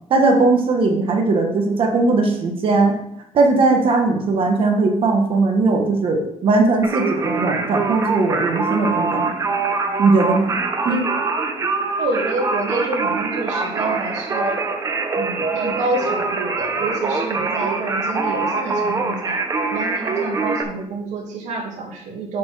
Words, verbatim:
待在公司里，还是觉得就是在工作的时间，但是在家里是完全可以放松的，你有就是完全自主的那种掌控自我人生的这种感觉，你觉得呢？就我觉得国内这种工作时间还是嗯挺高强度的，尤其是你在一个人精力有限的情况下，然后你这样高强度工作七十二个小时，一周